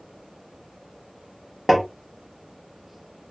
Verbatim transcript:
(no speech)